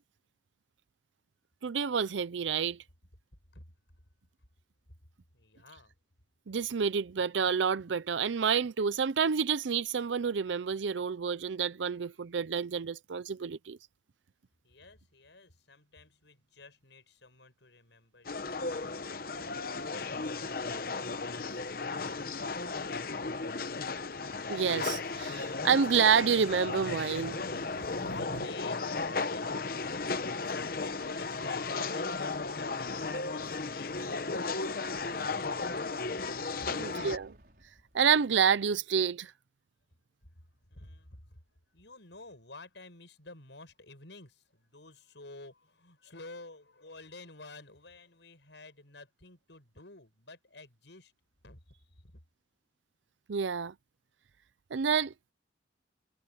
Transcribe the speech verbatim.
Today was heavy, right? Yeah. This made it better, a lot better, and mine too. Sometimes you just need someone who remembers your old version, that one before deadlines and responsibilities. Yes, yes. Sometimes we just need someone to remember your old version that one before deadlines and responsibilities. Yes, I'm glad you remember mine. Okay, okay. Starting honestly, just starting honestly feels better than ending abruptly. Yeah. And I'm glad you stayed. Hmm. You know what I miss the most evenings? Those so slow, golden one when we had nothing to do but exist. Yeah. And then